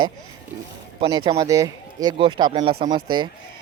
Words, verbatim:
पण याच्यामध्ये एक गोष्ट आपल्याला समजते